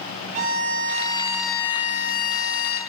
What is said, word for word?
(no speech)